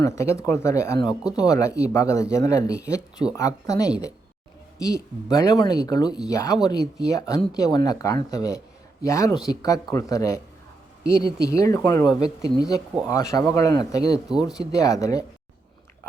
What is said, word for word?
ತೆಗೆದುಕೊಳ್ತಾರೆ ಅನ್ನುವ ಕುತೂಹಲ ಈ ಭಾಗದ ಜನರಲ್ಲಿ ಹೆಚ್ಚು ಆಗ್ತಾನೇ ಇದೆ. ಈ ಬೆಳವಣಿಗೆಗಳು ಯಾವ ರೀತಿಯ ಅಂತ್ಯವನ್ನು ಕಾಣ್ತವೆ, ಯಾರು ಸಿಕ್ಕಾಕ್ಕೊಳ್ತಾರೆ, ಈ ರೀತಿ ಹೇಳಿಕೊಂಡಿರುವ ವ್ಯಕ್ತಿ ನಿಜಕ್ಕೂ ಆ ಶವಗಳನ್ನು ತೆಗೆದು ತೋರಿಸಿದ್ದೇ ಆದರೆ